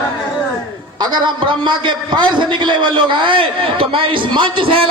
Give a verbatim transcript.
अगर हम ब्रह्मा के पैर से निकले हुए लोग हैं तो मैं इस मंच से